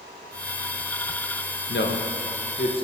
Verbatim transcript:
No, it's